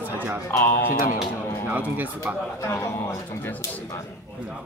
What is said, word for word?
才加的，哦、现在没有，然后中间十八，哦，中间是十八，嗯。